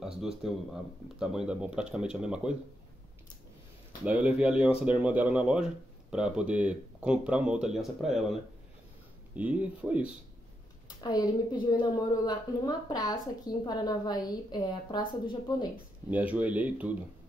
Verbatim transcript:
As duas têm o, a, o tamanho da mão praticamente a mesma coisa. Daí eu levei a aliança da irmã dela na loja pra poder comprar uma outra aliança pra ela, né? E foi isso. Aí ele me pediu em namoro lá numa praça aqui em Paranavaí, é a Praça do Japonês. Me ajoelhei e tudo.